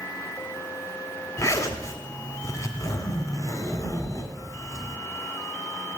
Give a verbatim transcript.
(no speech)